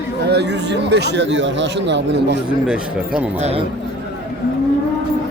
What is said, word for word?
yüz yirmi beş lira diyor arkadaşım da bunun. yüz yirmi beş lira tamam abi. Evet.